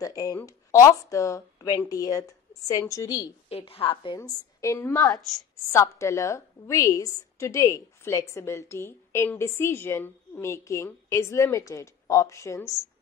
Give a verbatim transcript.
the end of the twentieth century. It happens in much subtler ways today. Flexibility in decision making is limited. Options